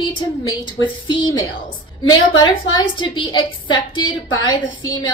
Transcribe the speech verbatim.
need to mate with females. Male butterflies, to be accepted by the female